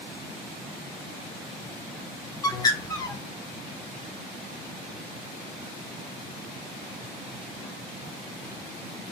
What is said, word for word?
(no speech)